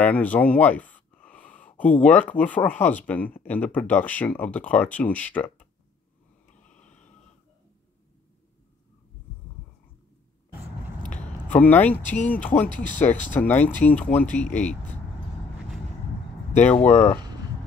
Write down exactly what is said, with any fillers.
and his own wife, who worked with her husband in the production of the cartoon strip. From nineteen twenty-six to nineteen twenty-eight, there were